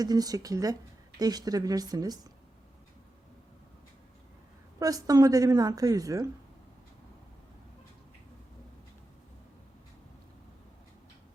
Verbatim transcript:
İstediğiniz şekilde değiştirebilirsiniz. Burası da modelimin arka yüzü.